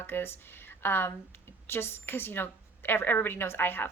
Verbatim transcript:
um, just because, you know, everybody knows I have